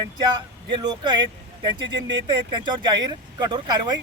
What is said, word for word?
त्यांच्या जे लोक आहेत, त्यांचे जे नेते आहेत, त्यांच्यावर जाहीर कठोर कारवाई